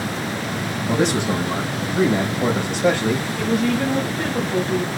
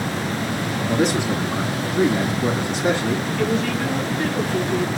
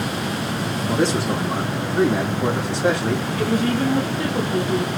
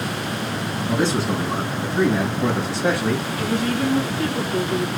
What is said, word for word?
Well, this was going on. Three men, workers especially. It was even more difficult.